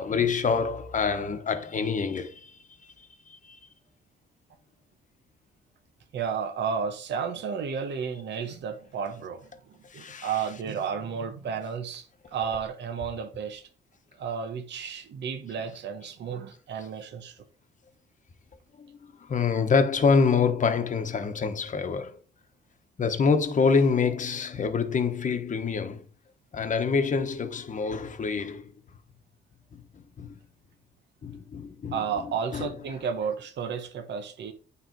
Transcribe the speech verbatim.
very sharp and at any angle. Yeah, uh, Samsung really nails that part, bro. Uh, their AMOLED panels are among the best, uh, which deep blacks and smooth animations too. Hmm, that's one more point in Samsung's favor. The smooth scrolling makes everything feel premium, and animations looks more fluid. Uh, also think about storage capacity.